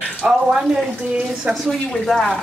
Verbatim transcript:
Oh, I know this. I saw you with that.